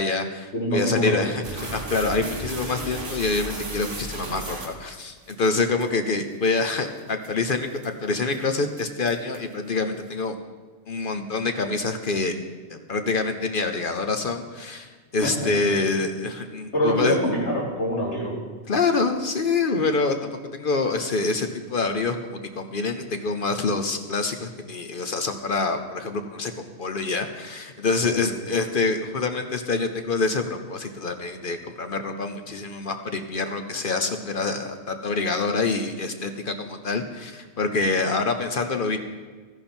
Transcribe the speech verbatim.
ya voy a salir a, ah, claro, hay muchísimo más tiempo y obviamente quiero muchísima más ropa. Entonces como que, que voy a actualizar mi, actualizar mi closet este año y prácticamente tengo un montón de camisas que prácticamente ni abrigadoras son. Este... Pero lo puedes combinar con un abrigo. Claro, sí, pero tampoco tengo ese, ese tipo de abrigos como que convienen. Tengo más los clásicos que ni, o sea, son para, por ejemplo, ponerse con polo y ya. Entonces, es, este, justamente este año tengo de ese propósito también, de comprarme ropa muchísimo más para invierno, que sea súper tanto abrigadora y estética como tal, porque ahora pensándolo vi,